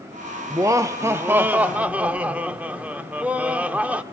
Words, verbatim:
Moi